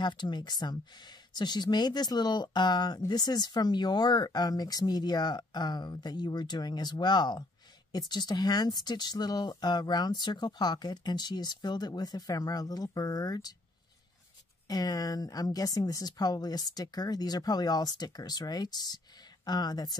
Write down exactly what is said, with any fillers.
have to make some. So she's made this little, uh, this is from your uh, mixed media uh, that you were doing as well. It's just a hand-stitched little uh, round circle pocket, and she has filled it with ephemera, a little bird. And I'm guessing this is probably a sticker. These are probably all stickers, right? Uh, that says